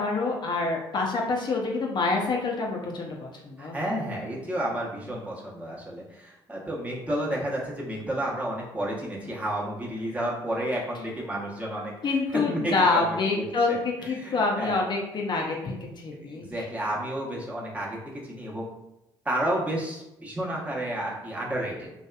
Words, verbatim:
আরো আর পাশাপাশি ওদের কিন্তু মায়া সাইকেলটা আমার প্রচন্ড পছন্দ। হ্যাঁ, হ্যাঁ, এটিও আমার ভীষণ পছন্দ আসলে। আ তো মেঘদলও দেখা যাচ্ছে যে মেঘদলা আমরা অনেক পরে চিনেছি। 'হাওয়া' মুভি রিলিজ হওয়ার পরেই এখন দেখি মানুষজন অনেক কিন্তু না, মেঘদলকে চিনছে। মেঘদলকে কিন্তু আমি হ্যাঁ। অনেকদিন আগে থেকে চিনি। এক্সাক্টলি আমিও বেশ অনেক আগে থেকে চিনি এবং তারাও বেশ ভীষণ আকারে আরকি আন্ডাররেটেড।